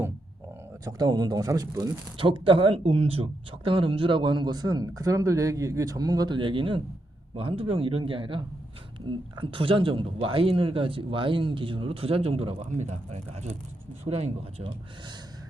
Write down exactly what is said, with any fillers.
어, 적당한 운동 삼십 분, 적당한 음주. 적당한 음주라고 하는 것은 그 사람들 얘기, 그 전문가들 얘기는 뭐 한두 병 이런 게 아니라 한 두 잔 정도, 와인을 가지 와인 기준으로 두 잔 정도라고 합니다. 그러니까 아주 소량인 것 같죠.